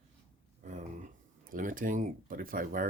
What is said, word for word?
um, limiting, but if I were